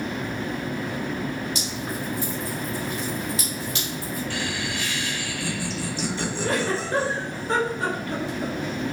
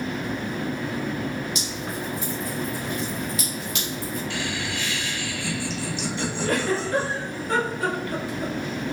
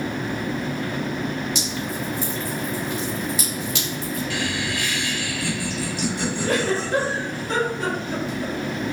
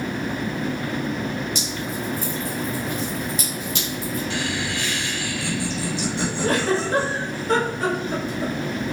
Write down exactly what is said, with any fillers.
(no speech)